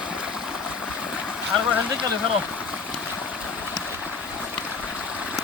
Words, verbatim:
আর কোথায় থেকে গেলে ফেরো